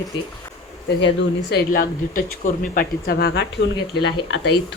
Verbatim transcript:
घेते. तर ह्या दोन्ही साईडला अगदी टच करून मी पाठीचा भाग हा ठेवून घेतलेला आहे. आता इथून